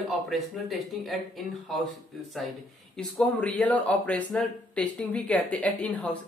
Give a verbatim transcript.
Operational testing at in house site. इसको हम real और ऑपरेशनल टेस्टिंग भी कहते हैं एट इन हाउस